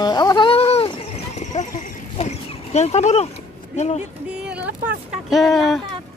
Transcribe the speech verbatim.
Awas, awas. Jangan tabur dong. Dilepas kaki.